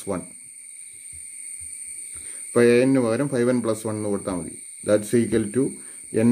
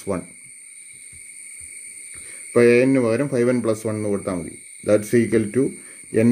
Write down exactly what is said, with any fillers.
One. ഇപ്പോൾ A എന്നിന് പകരം ഫൈവ് എൻ പ്ലസ് വൺ എന്ന് കൊടുത്താൽ മതി. That's equal to